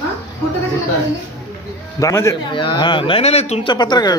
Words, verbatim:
Photo कशाला काढले? हां नाही नाही तुमचं पत्रकार